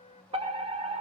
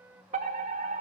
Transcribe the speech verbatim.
(no speech)